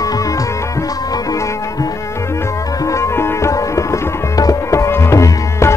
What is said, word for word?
(no speech)